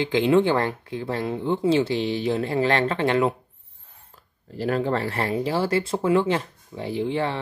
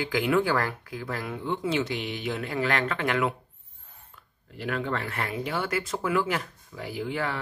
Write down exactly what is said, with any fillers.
kỹ nước các bạn. Khi các bạn ướt nhiều thì dừa nó ăn lan rất là nhanh luôn, cho nên các bạn hạn chế tiếp xúc với nước nha, và giữ